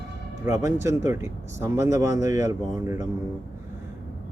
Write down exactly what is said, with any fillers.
ప్రపంచంతో సంబంధ బాంధవ్యాలు బాగుండడము,